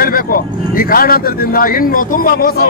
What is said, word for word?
ಹೇಳ್ಬೇಕು. ಈ ಕಾರಣಾಂತರದಿಂದ ಇನ್ನು ತುಂಬಾ ಮೋಸ